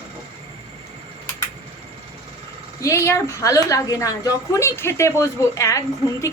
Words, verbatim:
এই আর ভালো লাগে না, যখনই খেতে বসবো এক ঘুমটি